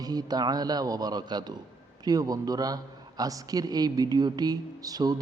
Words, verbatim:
তাআলা ওয়া বারাকাতুহু। প্রিয় বন্ধুরা, আজকের এই ভিডিওটি সৌদি